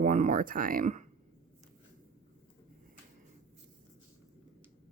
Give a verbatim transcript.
one more time.